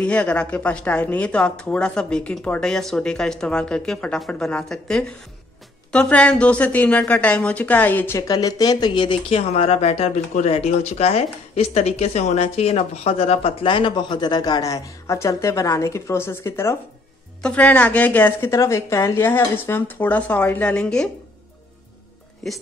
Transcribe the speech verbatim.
है। अगर आपके पास टाइम नहीं है तो आप थोड़ा सा बेकिंग पाउडर या सोडे का इस्तेमाल करके फटाफट बना सकते हैं। तो फ्रेंड दो से तीन मिनट का टाइम हो चुका है, ये चेक कर लेते हैं। तो ये देखिए हमारा बैटर बिल्कुल रेडी हो चुका है। इस तरीके से होना चाहिए, ना बहुत ज्यादा पतला है ना बहुत ज्यादा गाढ़ा है। अब चलते हैं बनाने की प्रोसेस की तरफ। तो फ्रेंड आ गए गैस की तरफ, एक पैन लिया है। अब इसमें हम थोड़ा सा ऑयल डालेंगे।